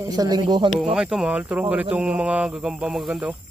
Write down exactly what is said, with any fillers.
Isang lingguhan pa. Oo nga, ito mahal. Pero ganitong mga gagamba magaganda.